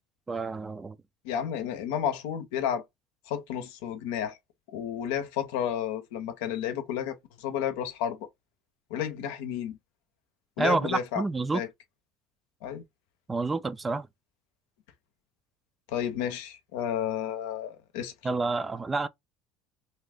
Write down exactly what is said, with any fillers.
ف يا عم إم- إمام عاشور بيلعب خط نص وجناح، ولعب فترة لما كان اللعيبة كلها كانت مصابة لعب رأس حربة، ولعب جناح يمين، ايوه ولعب بيلعب في كل مدافع موضوع. باك. أيوة. موضوعك بصراحه. طيب ماشي، آه اسأل. يلا لا.